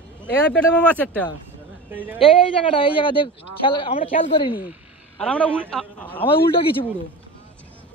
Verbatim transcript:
এখানে পেটে মাছ একটা এই জায়গাটা এই জায়গা দেখ খেয়াল আমরা খেয়াল করিনি আর আমরা আমার উল্টো গেছি পুরো